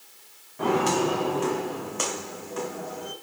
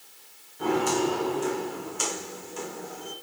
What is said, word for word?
(no speech)